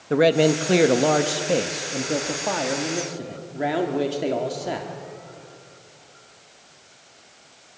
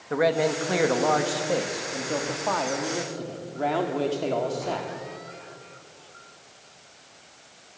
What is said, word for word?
The red men cleared a large space and built a fire in the midst of it, round which they all sat.